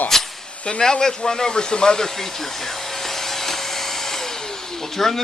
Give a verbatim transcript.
So now let's run over some other features here. We'll turn the